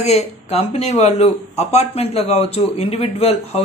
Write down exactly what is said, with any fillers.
అలాగే కంపెనీ వాళ్ళు అపార్ట్మెంట్లో కావచ్చు, ఇండివిజువల్ హౌస్